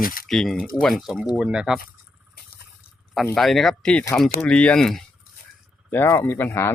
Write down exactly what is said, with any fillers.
กิ่งอ้วนสมบูรณ์นะครับท่านใดนะครับที่ทำทุเรียนแล้วมีปัญหา